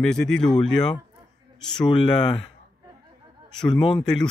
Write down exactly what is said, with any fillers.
mese di luglio sul, sul Monte Lussana.